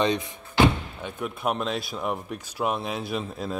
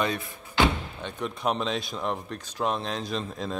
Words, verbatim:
A good combination of a big strong engine in a